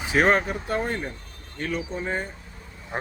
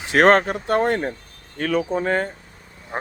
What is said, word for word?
સેવા કરતા હોય ને એ લોકોને